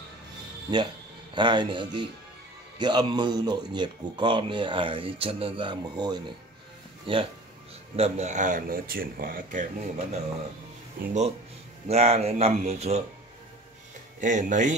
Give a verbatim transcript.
nhá. Hai nữa cái cái âm mưu nội nhiệt của con này, à cái chân nó ra mồ hôi này nhá, đâm là à nó chuyển hóa kém rồi bắt đầu đốt ra nó nằm xuống. Ê, lấy